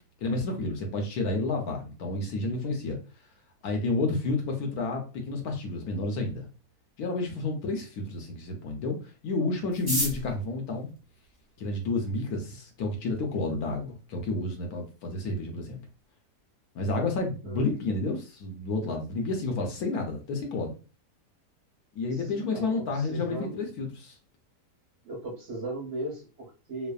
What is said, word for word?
Ele é mais tranquilo, você pode tirar ele e lavar. Então isso aí já não influencia. Aí tem um outro filtro que vai filtrar pequenas partículas, menores ainda. Geralmente são três filtros assim que você põe, entendeu? E o último é o de micras de carvão e tal, que ele é de duas micras, que é o que tira até o cloro da água, que é o que eu uso, né, para fazer cerveja, por exemplo. Mas a água sai limpinha, entendeu? Do outro lado. Limpinha assim, eu falo, sem nada, até sem cloro. E aí depende de como é que você vai montar, ele já vem três filtros. Eu tô precisando desse porque